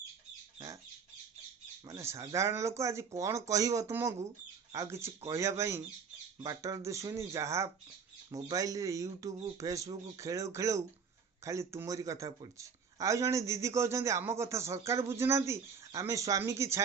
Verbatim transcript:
ମାନେ ସାଧାରଣ ଲୋକ ଆଜି କ'ଣ କହିବ ତୁମକୁ ଆଉ କିଛି କହିବା ପାଇଁ ବାଟରେ ଦିଶୁନି। ଯାହା ମୋବାଇଲରେ ୟୁଟ୍ୟୁବ୍ ଫେସବୁକ୍ ଖେଳଉ ଖେଳଉ ଖାଲି ତୁମରି କଥା ପଡ଼ିଛି। ଆଉ ଜଣେ ଦିଦି କହୁଛନ୍ତି ଆମ କଥା ସରକାର ବୁଝୁନାହାନ୍ତି, ଆମେ ସ୍ୱାମୀ କି